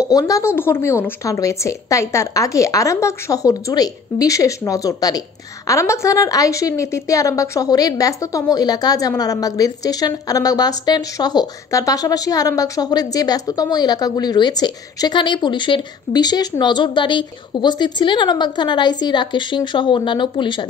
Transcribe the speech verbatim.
অন্যান্য ধর্মীয় অনুষ্ঠান রয়েছে, তাই তার আগে আরামবাগ শহর জুড়ে বিশেষ নজরদারি। আরামবাগ থানার আইসির নেতৃত্বে আরামবাগ শহরের ব্যস্ততম এলাকা যেমন Arambagh rail station, Arambagh bus stand সহ তার পাশাপাশি আরামবাগ শহরের যে ব্যস্ততম এলাকাগুলি রয়েছে সেখানে পুলিশের বিশেষ নজরদারি উপস্থিত ছিলেন আরামবাগ থানার আইসি রাকেশ সিং সহ অন্যান্য পুলিশ।